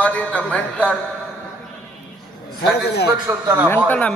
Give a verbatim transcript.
mental satisfaction.